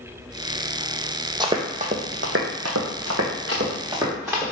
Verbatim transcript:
(no speech)